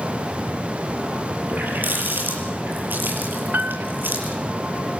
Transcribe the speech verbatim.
(no speech)